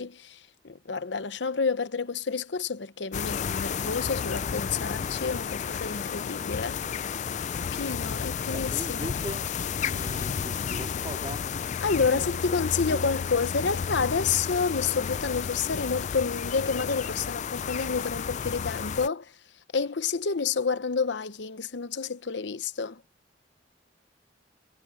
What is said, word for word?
Guarda, lasciamo proprio perdere questo discorso perché mi viene nervoso solo a pensarci, è un qualcosa di incredibile. Pino, è carissimo. Allora, se ti consiglio qualcosa, in realtà adesso mi sto buttando su serie molto lunghe che magari possono accompagnarmi per un po' più di tempo e in questi giorni sto guardando Vikings, non so se tu l'hai visto.